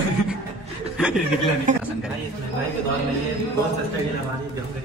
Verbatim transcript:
निकला नहीं। पसंद करें।